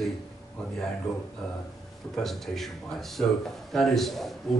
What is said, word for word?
on the angle uh, for presentation wise. So that is